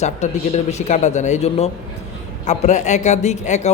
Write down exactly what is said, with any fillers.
চারটা টিকিটের বেশি কাটা যায় না। এই জন্য আপনারা একাধিক অ্যাকাউন্ট